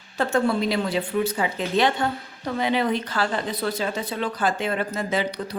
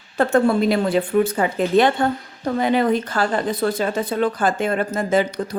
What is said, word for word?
तब तक मम्मी ने मुझे फ्रूट्स काट के दिया था, तो मैंने वही खा खा के सोच रहा था चलो खाते हैं और अपना दर्द को